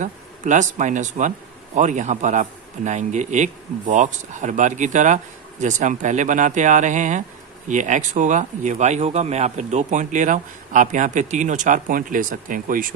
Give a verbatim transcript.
Plus minus one, और यहाँ पर आप बनाएंगे एक बॉक्स हर बार की तरह जैसे हम पहले बनाते आ रहे हैं। ये x होगा, ये y होगा। मैं यहाँ पे दो पॉइंट ले रहा हूँ, आप यहाँ पे तीन और चार पॉइंट ले सकते हैं, कोई इशू